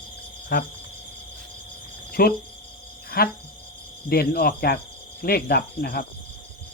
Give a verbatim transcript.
ครับชุดคัดเด่นออกจากเลขดับนะครับ